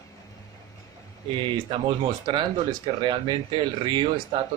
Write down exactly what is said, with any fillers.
Eh, estamos mostrándoles que realmente el río está totalmente